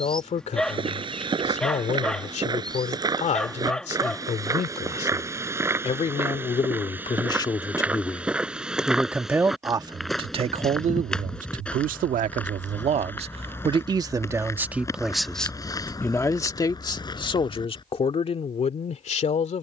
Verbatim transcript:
all for company. Small wonder that she reported, "I did not sleep a wink last night." Every man literally put his shoulder to the wheel. They were compelled often to take hold of the wheels to boost the wagons over the logs or to ease them down steep places. United States soldiers quartered in wooden shells of